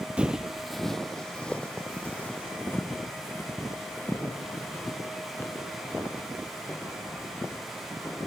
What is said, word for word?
(no speech)